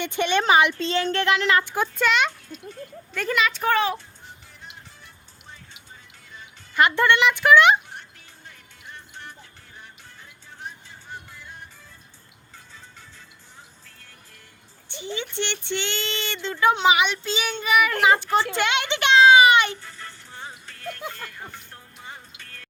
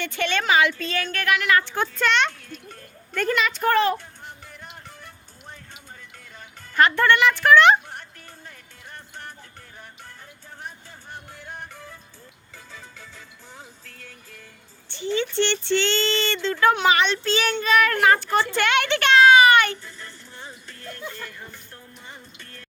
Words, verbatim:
ছেলে মাল পিয়েঙ্গে গানে নাচ করছে, দেখি নাচ করো, হাত ধরে নাচ করো। ছি ছি ছি, দুটো মাল পিয়েঙ্গে নাচ করছে।